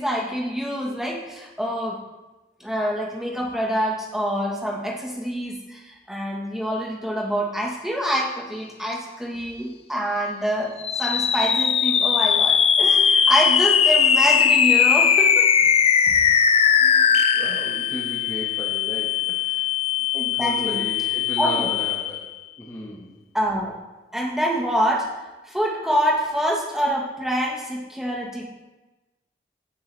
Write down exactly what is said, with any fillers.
I can use like uh, uh, like makeup products or some accessories. And you already told about ice cream. I could eat ice cream and uh, some spicy thing. Oh my god! I just imagining, you know. Wow, it will be great for you, right? Don't Exactly. worry, it will not gonna Okay. happen. Hmm. Uh, and then what? Food court first or a prank security?